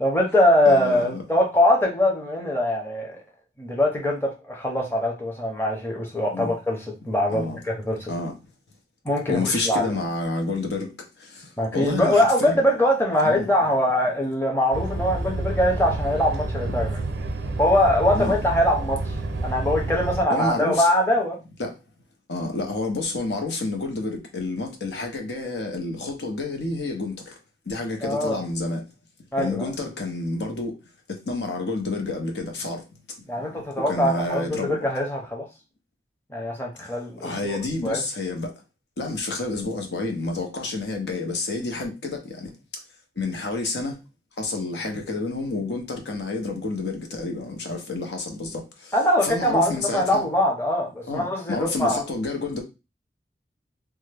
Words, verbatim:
طب انت توقعاتك بقى، بما ان يعني دلوقتي جدر خلص علاقته مثلا مع جي اوسو، يعتبر خلصت بعد كده خلصت، اه ممكن ومفيش كده مع جولدبرج. جولدبرج وقت ما هيطلع، هو المعروف ان هو جولدبرج هيطلع عشان هيلعب ماتش ريتايرمنت، فهو وقت ما يطلع هيلعب ماتش. انا بقول كلام مثلا على عداوه بقى عداوه لا اه لا هو بص، هو المعروف ان جولدبرج المط... الحاجه الجايه الخطوه الجايه ليه هي جونتر، دي حاجه كده طالعه من زمان. لان أيوة. جونتر كان برضو اتنمر على جولدبرج قبل كده في عرض. يعني انت تتوقع ان جولدبرج هيظهر خلاص؟ يعني مثلا في خلال هي دي بص هي بقى لا مش في خلال اسبوع اسبوعين، ما توقعش ان هي الجايه، بس هي دي حاجه كده يعني من حوالي سنه حصل حاجه كده بينهم، وجونتر كان هيضرب جولدبرج تقريبا، مش عارف ايه اللي حصل بالظبط. انا هو كده معروف ان هم هيلعبوا بعض اه بس انا قصدي معروف ان الخطوه الجايه لجولد